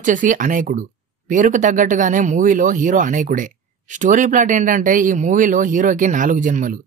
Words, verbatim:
వచ్చేసి అనేకుడు. పేరుకు తగ్గట్టుగానే మూవీలో హీరో అనేకుడే. స్టోరీ ప్లాట్ ఏంటంటే ఈ మూవీలో హీరోకి నాలుగు జన్మలు.